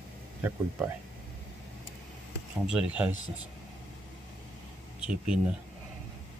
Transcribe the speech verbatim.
要跪拜。从这里开始结冰了。